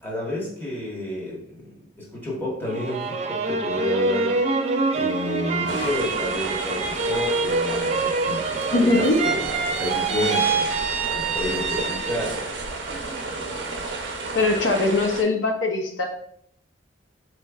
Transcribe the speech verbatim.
A la vez que escucho pop, también un hip hop te podría hablar eh, un poco de la de tradiciones, tradiciones, Pero Chávez no es el baterista.